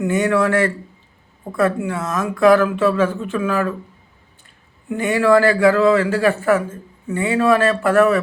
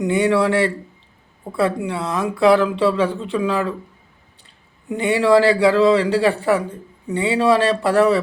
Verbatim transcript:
నేను అనే ఒక అహంకారంతో బ్రతుకుతున్నాడు. నేను అనే గర్వం ఎందుకు వస్తుంది? నేను అనే పదం